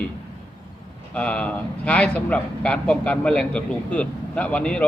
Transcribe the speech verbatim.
ใช้สำหรับการป้องกันแมลงศัตรูพืชณวันนี้เรา